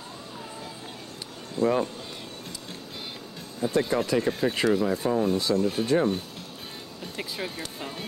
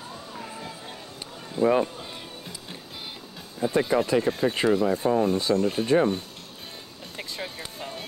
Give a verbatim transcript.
Well, I think I'll take a picture with my phone and send it to Jim. A picture of your phone?